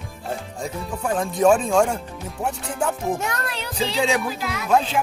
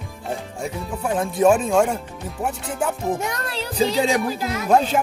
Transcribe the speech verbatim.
Aí que eu tô falando, de hora em hora, não pode que você dá pouco. Não, mas eu Sem querer muito, não vai chamar.